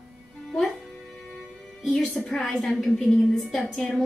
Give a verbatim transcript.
What? You're surprised I'm competing in this stuffed animal